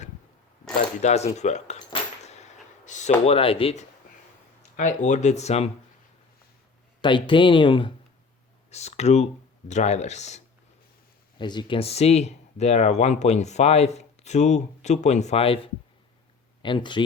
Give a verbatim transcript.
but it doesn't work. So what I did, I ordered some titanium screwdrivers. As you can see, there are one point five, two, two point five and three